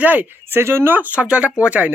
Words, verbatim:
যায়, সেজন্য সব জলটা পচায় না।